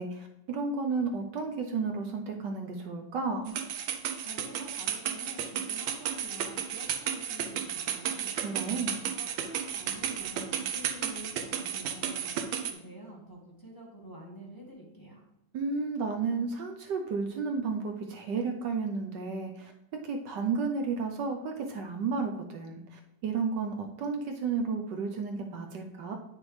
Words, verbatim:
이런 거는 어떤 기준으로 선택하는 게 좋을까? 그래. 더 구체적으로 안내를 해드릴게요. 음, 나는 상추에 물 주는 방법이 제일 헷갈렸는데, 특히 반그늘이라서 흙이 잘 안 마르거든. 이런 건 어떤 기준으로 물을 주는 게 맞을까?